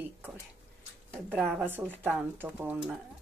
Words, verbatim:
piccoli. È brava soltanto con